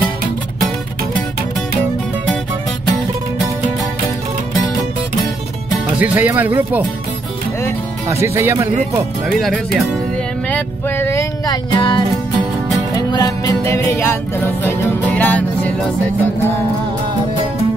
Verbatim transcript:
Así se llama el grupo. ¿Eh? Así se llama el grupo, La Vida Recia. Nadie me puede engañar. Tengo la mente brillante, los sueños muy grandes y los he hecho andar.